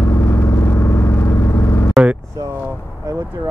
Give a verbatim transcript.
Right. So I looked around.